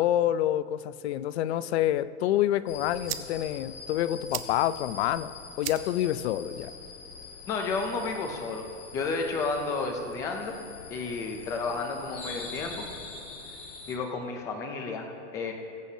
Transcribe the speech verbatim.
solo, cosas así. Entonces, no sé, tú vives con alguien, tú, tienes, tú vives con tu papá o tu hermano, o ya tú vives solo ya. No, yo aún no vivo solo. Yo de hecho ando estudiando y trabajando como medio tiempo. Vivo con mi familia. Eh,